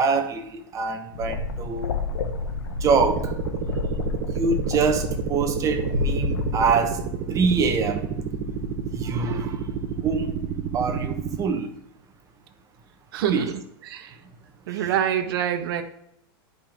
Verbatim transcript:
early and went to jog. You just posted meme as three a m. You, whom are you full? Fully. Right, right, right.